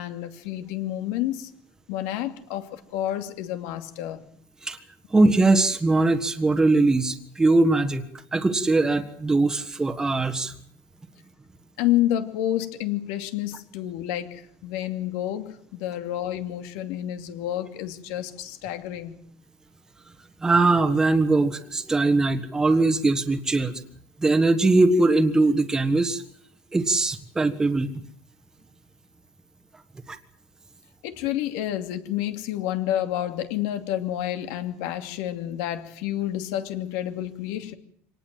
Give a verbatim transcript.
and fleeting moments. Monet, of, of course, is a master. Oh yes, Monet's water lilies, pure magic. I could stare at those for hours. And the post impressionists too, like Van Gogh, the raw emotion in his work is just staggering. Ah, Van Gogh's Starry Night always gives me chills. The energy he put into the canvas, it's palpable. It really is. It makes you wonder about the inner turmoil and passion that fueled such an incredible creation.